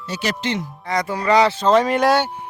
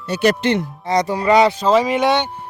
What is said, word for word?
এই ক্যাপ্টেন তোমরা সবাই মিলে